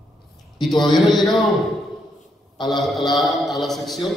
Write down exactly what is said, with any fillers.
Y todavía no he llegado a la, a la, a la sección